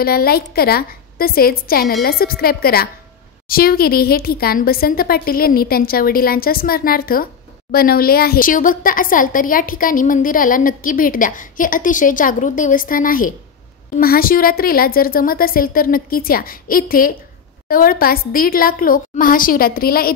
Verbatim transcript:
Like करा, तसेच चॅनलला सबस्क्राईब करा। शिवगिरी हे ठिकाण बसंत पाटील यांनी त्यांच्या वडिलांच्या स्मरणार्थ बनवले आहे। शिवभक्त असाल तर या ठिकाणी मंदिराला नक्की भेट द्या। हे अतिशय जागृत देवस्थान आहे। महाशिवरात्रीला जर जमत असेल तर नक्कीच या। इथे जवळपास दीड लाख लोक महाशिवरात्रीला